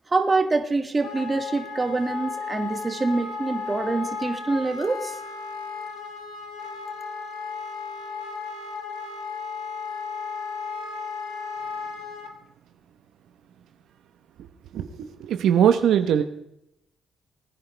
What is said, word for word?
How might that reshape leadership, governance, and decision making at broader institutional levels? If emotional intelligence